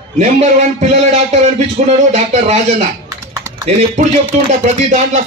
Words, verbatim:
Number one పిల్లల doctor అనిపించుకున్నాడు doctor Rajanna. నేను ఎప్పుడు చెప్తుంటా ప్రతి దాంట్లో